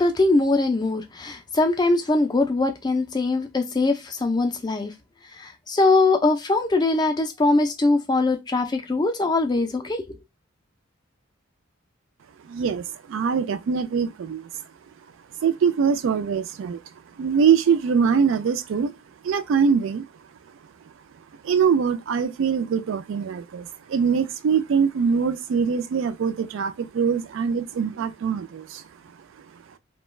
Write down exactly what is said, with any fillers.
to think more and more. Sometimes one good word can save uh, save someone's life. So uh, from today, let us promise to follow traffic rules always. Okay? Yes, I definitely promise. Safety first, always, right? We should remind others too, in a kind way. You know what? I feel good talking like this. It makes me think more seriously about the traffic rules and its impact on others.